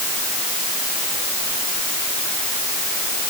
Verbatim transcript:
(no speech)